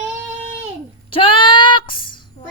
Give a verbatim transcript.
Chooks!